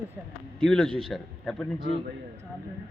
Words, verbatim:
టీవీలో చూశారు ఎప్పటి నుంచి?